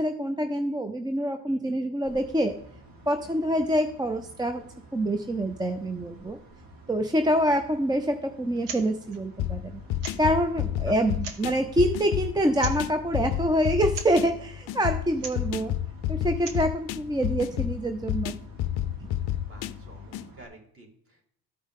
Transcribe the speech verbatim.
কোনটা কিনবো বিভিন্ন রকম জিনিসগুলো দেখে পছন্দ হয়ে যায়, খরচটা হচ্ছে খুব বেশি হয়ে যায় আমি বলব। তো সেটাও এখন বেশ একটা কমিয়ে ফেলেছি বলতে পারেন। কারণ অ্যা মানে কিনতে, কিনতে জামা কাপড় এত হয়ে গেছে আর কি বলবো। তো সেক্ষেত্রে এখন কমিয়ে দিয়েছি নিজের জন্য। বাহ! চমৎকার একটি